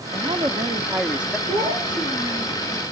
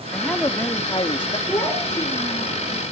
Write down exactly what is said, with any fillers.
I haven't learned how to respect that.